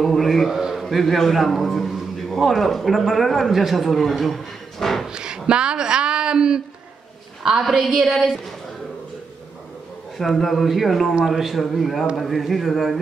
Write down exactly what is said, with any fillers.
Ora la barrera è già stato lui. Ma um, a preghiera... Se è andato così o no, ma resta qui, la batteria da